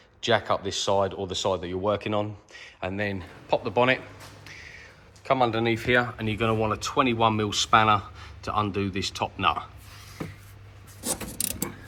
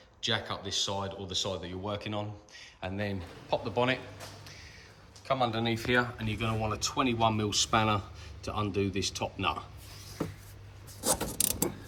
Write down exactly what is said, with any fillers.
jack up this side or the side that you're working on, and then pop the bonnet, come underneath here, and you're going to want a twenty-one mil spanner to undo this top nut.